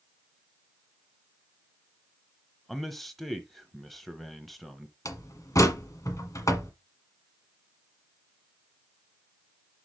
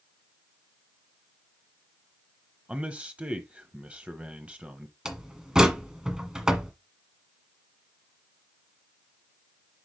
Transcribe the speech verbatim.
A mistake, Mister Vanstone.